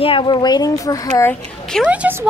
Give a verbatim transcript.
Yeah, we're waiting for her. Can we just